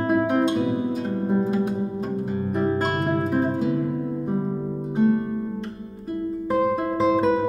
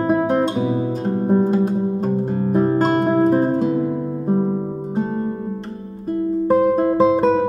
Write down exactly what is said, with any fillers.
(no speech)